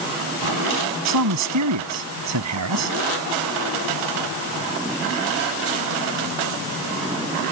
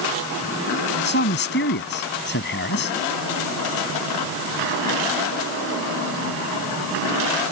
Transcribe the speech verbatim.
So mysterious, said Harris.